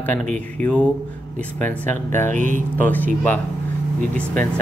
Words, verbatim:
akan review dispenser dari Toshiba. Di dispenser